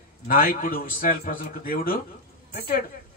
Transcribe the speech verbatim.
నాయకుడు ఇశ్రాయేలు ప్రజలకు దేవుడు పెట్టాడు.